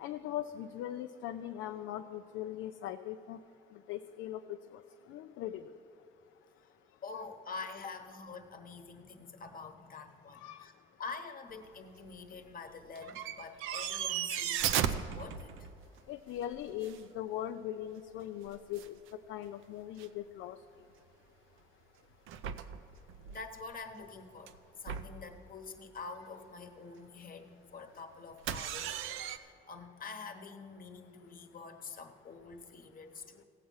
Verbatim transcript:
and it was visually stunning. I'm not visually a sci-fi fan, but the scale of it was incredible. Oh, I have heard amazing things about that one. I am a bit intimidated by the length, but everyone says it's worth it. It really is. The world building is so immersive. It's the kind of movie you get lost in. That's what I'm looking for. Something that pulls me out of my own head for a couple of hours. Um, I have been meaning to rewatch some old favorites too.